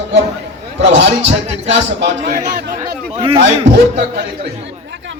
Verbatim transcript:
प्रभारी छे तिनका से बात करेंगे टाइम भोर तक करते रहिए।